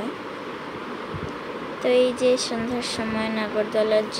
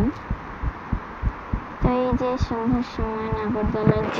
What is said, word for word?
তো এই যে সন্ধ্যার সময় নাগরদোলা